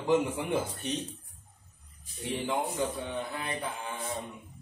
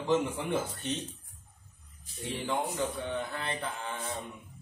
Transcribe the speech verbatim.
bơm được phấn nửa khí thì nó cũng được hai tạ